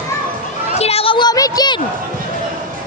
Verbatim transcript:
Kiraga Wabikin!